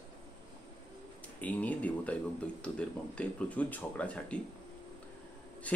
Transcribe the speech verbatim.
এই নিয়ে দেবতা এবং দৈত্যদের মধ্যে প্রচুর ঝগড়াঝাটি।